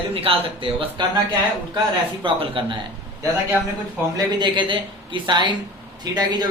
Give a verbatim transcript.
Value निकाल सकते हो। बस करना क्या है, उनका रेसिप्रोकल करना है। जैसा कि हमने कुछ फॉर्मूले भी देखे थे कि साइन थीटा की जो